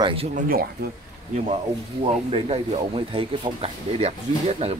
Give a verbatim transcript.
Ngày trước nó nhỏ thôi, nhưng mà ông vua ông đến đây thì ông ấy thấy cái phong cảnh đấy đẹp, duy nhất là